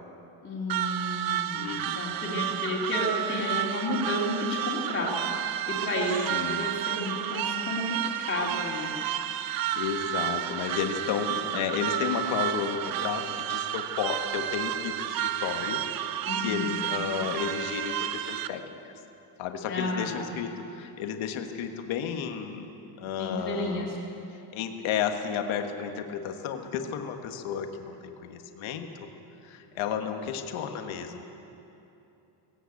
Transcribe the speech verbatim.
Hum, não, teria que ver que eu tenho um modelo de contrato. E para eles deveria ser muito mais complicado ainda. Exato, mas eles estão, eh, eles têm uma cláusula no contrato que diz que eu po que eu tenho que ir para o escritório se eles, Uhum. hã, exigirem por questões técnicas, sabe. Só que eles deixam Ah, escrito eles deixam escrito bem, hã, entrelinhas. em é, assim, aberto para interpretação, porque se for uma pessoa que não tem conhecimento, ela não questiona mesmo.